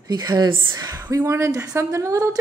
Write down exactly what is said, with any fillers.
because we wanted something a little different.